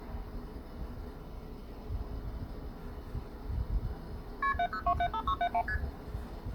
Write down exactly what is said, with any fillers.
(no speech)